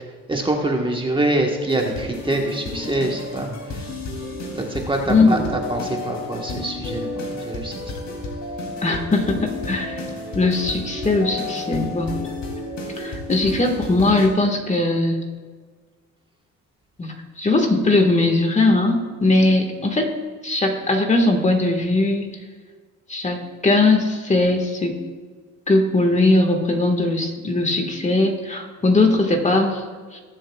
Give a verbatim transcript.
Est-ce qu'on peut le mesurer? Est-ce qu'il y a des critères du succès? Je sais pas. C'est quoi ta, mmh. ta pensée par rapport à ce sujet de réussite? Le succès, le succès. Bon. Le succès pour moi, je pense que je pense qu'on peut le mesurer, hein, mais en fait, chaque, à chacun son point de vue, chacun sait ce que pour lui représente le, le succès. Pour d'autres, c'est pas